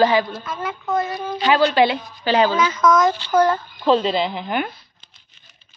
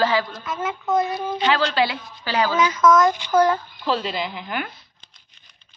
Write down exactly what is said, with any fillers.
हाय बोलो। आज मैं खोलूंगी। हाय बोल पहले पहले हाय बोलो। मैं हॉल खोलो खोल दे रहे हैं हम।